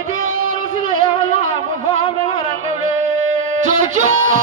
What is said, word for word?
Choo choo!